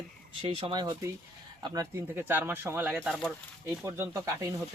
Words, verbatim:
সেই সময় হতেই আপনার তিন থেকে চার মাস সময় লাগে, তারপর এই পর্যন্ত কাটিং হতে